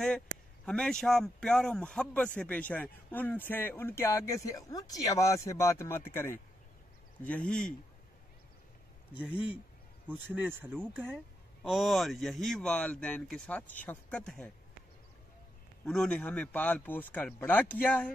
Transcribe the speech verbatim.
है हमेशा प्यार और मोहब्बत से पेश आएं, उनसे उनके आगे से ऊंची आवाज से बात मत करें। यही यही हुस्ने सलूक है और यही वालिदैन के साथ शफकत है। उन्होंने हमें पाल पोस कर बड़ा किया है।